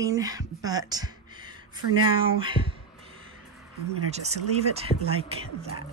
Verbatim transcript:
but for now, I'm gonna just leave it like that.